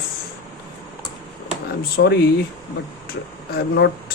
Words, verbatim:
I'm sorry, but I have not